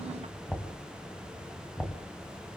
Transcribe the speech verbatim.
(no speech)